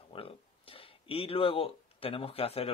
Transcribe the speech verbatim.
¿de acuerdo? Y luego tenemos que hacer